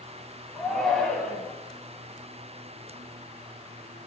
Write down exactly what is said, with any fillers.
(no speech)